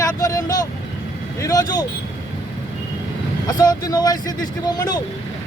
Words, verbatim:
ఆధ్వర్యంలో ఈరోజు అసదుద్దీన్ ఓవైసీ దిష్టి బొమ్మను